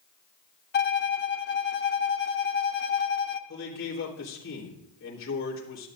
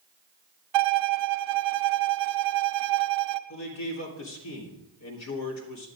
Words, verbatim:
Well, they gave up the scheme, and George was